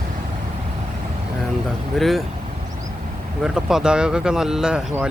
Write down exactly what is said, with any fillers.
എന്താ ഇവർ ഇവരുടെ പതാകക്കൊക്കെ നല്ല